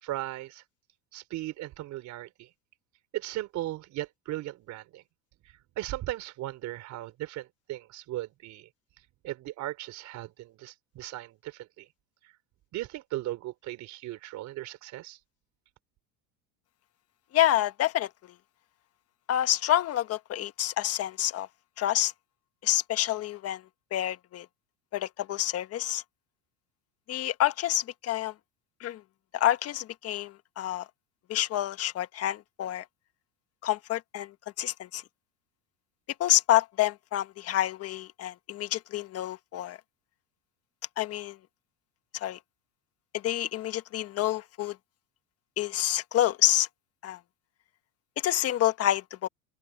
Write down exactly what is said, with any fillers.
fries, speed, and familiarity. It's simple yet brilliant branding. I sometimes wonder how different things would be if the arches had been dis- designed differently. Do you think the logo played a huge role in their success? Yeah, definitely. A strong logo creates a sense of trust, especially when paired with predictable service. The arches became the arches became a visual shorthand for comfort and consistency. People spot them from the highway and immediately know for I mean, sorry, they immediately know food is close. Um, it's a symbol tied to both.